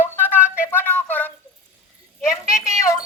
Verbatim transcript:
ଔଷଧ ସେବନ କରନ୍ତୁ। M D T